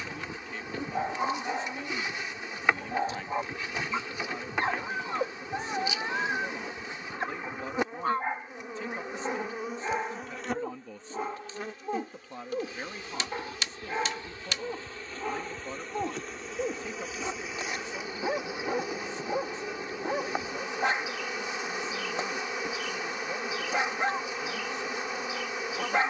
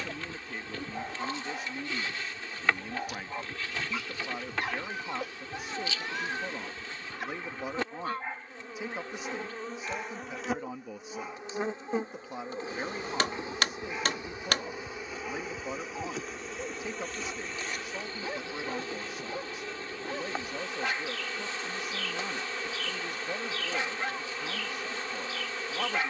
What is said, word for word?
indicator on this main main crank. Keep the solder very hot with the switch on pull off. Lay the butter on. Take up the steak, salt and pepper it on both sides. Keep the platter very hot with the switch on pull off. Lay the butter on. Take up the steak, salt and pepper it on both sides. The egg is also good cooked in the same manner, but it is better boiled with pounded fresh butter.